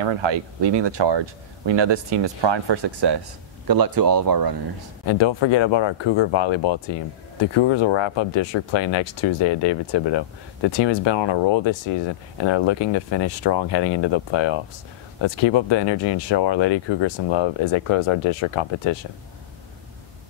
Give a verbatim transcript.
Cameron Hike leading the charge. We know this team is primed for success. Good luck to all of our runners. And don't forget about our Cougar volleyball team. The Cougars will wrap up district play next Tuesday at David Thibodaux. The team has been on a roll this season and they're looking to finish strong heading into the playoffs. Let's keep up the energy and show our Lady Cougars some love as they close our district competition.